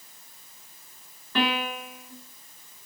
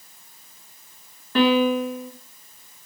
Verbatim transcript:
(no speech)